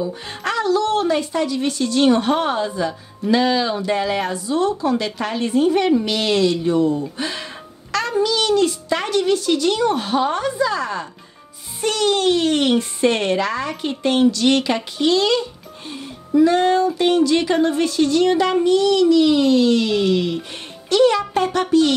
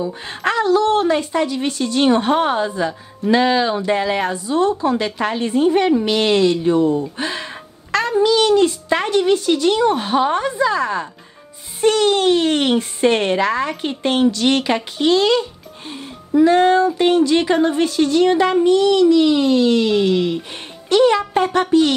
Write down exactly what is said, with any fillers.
A Luna está de vestidinho rosa? Não, dela é azul com detalhes em vermelho. A Minnie está de vestidinho rosa? Sim! Será que tem dica aqui? Não tem dica no vestidinho da Minnie. E a Peppa Pig?